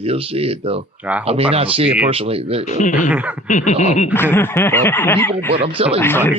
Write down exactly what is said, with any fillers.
You'll see it though. I, I may not see it personally. um, well, people, but I'm telling you.